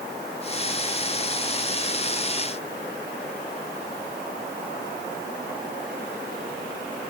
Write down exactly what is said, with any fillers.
(no speech)